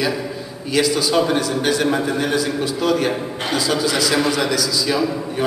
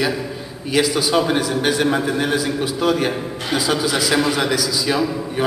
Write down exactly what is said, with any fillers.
Y estos jóvenes, en vez de mantenerlos en custodia, nosotros hacemos la decisión. Yo